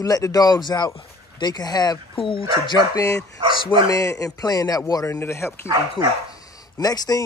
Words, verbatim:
let the dogs out, they can have pool to jump in, swim in, and play in that water, and it'll help keep them cool. Next thing